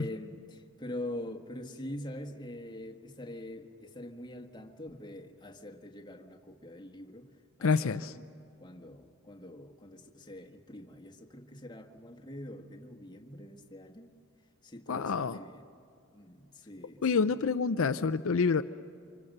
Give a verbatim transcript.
Eh, pero, pero sí, ¿sabes? Eh, estaré, estaré muy al tanto de hacerte llegar una copia del libro a casa Gracias. cuando, cuando, cuando esto se imprima. Y esto creo que será como alrededor de noviembre de este año, si todo sale Wow. bien. Mm, sí, Oye, una pregunta sobre tu libro.